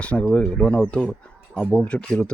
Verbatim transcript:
కృష్ణకు లోనవుతూ ఆ భూమి చుట్టూ తిరుగుతూ